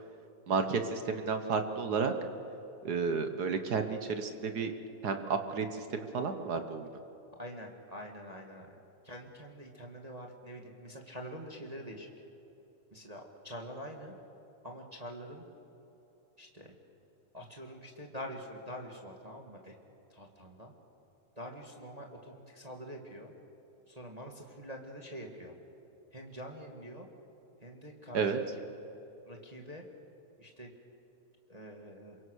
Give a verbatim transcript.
Market sisteminden farklı olarak, ııı, böyle, kendi içerisinde bir item upgrade sistemi falan mı var bu oyunun? Aynen, aynen, aynen, aynen. Kendi kendine itemleri var. Ne bileyim, mesela çarların da şeyleri değişik. Mesela çarlar aynı ama çarların, işte, atıyorum, işte, Darius Darius var, tamam mı? E tahtanda. Darius normal otomatik saldırı yapıyor. Sonra manası fullendiğinde şey yapıyor. Hem can yeniliyor hem de karşı Evet. rakip rakibe, işte, eee